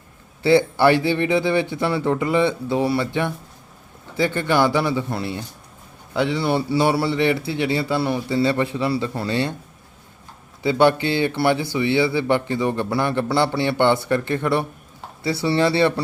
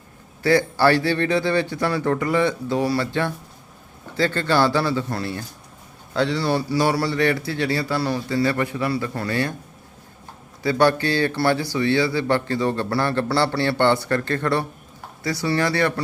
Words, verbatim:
ਤੇ ਅੱਜ ਦੇ ਵੀਡੀਓ ਦੇ ਵਿੱਚ ਤੁਹਾਨੂੰ ਟੋਟਲ ਦੋ ਮੱਝਾਂ ਤੇ ਇੱਕ ਗਾਂ ਤੁਹਾਨੂੰ ਦਿਖਾਉਣੀ ਹੈ। ਅੱਜ ਨੋਰਮਲ ਰੇਟ 'ਚ ਜਿਹੜੀਆਂ ਤੁਹਾਨੂੰ ਤਿੰਨੇ ਪਸ਼ੂ ਤੁਹਾਨੂੰ ਦਿਖਾਉਣੇ ਆ। ਤੇ ਬਾਕੀ ਇੱਕ ਮੱਝ ਸੂਈ ਆ ਤੇ ਬਾਕੀ ਦੋ ਗੱਭਣਾ ਗੱਭਣਾ ਆਪਣੀਆਂ ਪਾਸ ਕਰਕੇ ਖੜੋ ਤੇ ਸੂਈਆਂ ਦੀ ਆਪਣੀ